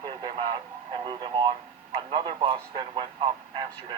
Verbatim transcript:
cleared them out and moved them on. Another bus then went up Amsterdam.